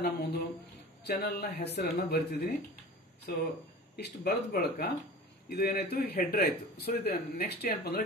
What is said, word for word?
ನಮ್ಮ ಒಂದು ಚಾನೆಲ್ನ ಹೆಸರನ್ನ ಬರ್ತಿದ್ದೀನಿ. ಸೊ ಇಷ್ಟು ಬರೆದ ಬಳಕ ಇದು ಏನಾಯ್ತು, ಹೆಡ್ರ್ ಆಯ್ತು. ಸೊ ಇದು ನೆಕ್ಸ್ಟ್ ಏನಪ್ಪ ಅಂದ್ರೆ